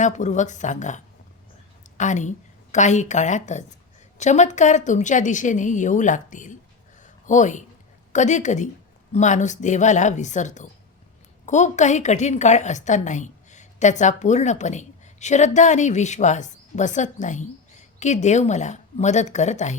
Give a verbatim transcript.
पूर्वक सांगा आणि काही काळातच चमत्कार तुमच्या दिशेने येऊ लागतील. होय, कधीकधी माणूस देवाला विसरतो. खूप काही कठीण काळ असतानाही त्याचा पूर्णपणे श्रद्धा आणि विश्वास बसत नाही की देव मला मदत करत आहे.